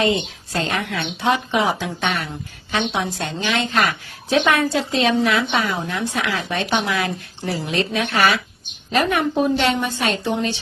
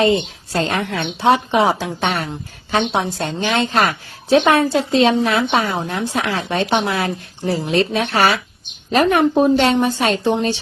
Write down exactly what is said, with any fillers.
ใส่อาหารทอดกรอบต่างๆขั้นตอนแสนง่ายค่ะเจ๊ปานจะเตรียมน้ำเปล่าน้ำสะอาดไว้ประมาณหนึ่งลิตรนะคะแล้วนำปูนแดงมาใส่ตวงใน